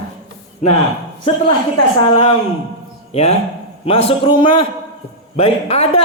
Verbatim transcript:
Nah, setelah kita salam, ya, masuk rumah, baik ada